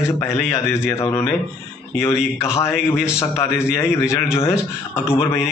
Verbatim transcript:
से पहले ही आदेश दिया था उन्होंने ये, और ये कहा है कि भैया सख्त आदेश दिया है कि रिजल्ट जो है अक्टूबर महीने